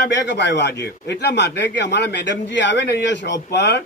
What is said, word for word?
બે કપાય આજે. એટલા માટે કે અમારા મેડમજી આવે ને અહીંયા શોપ પર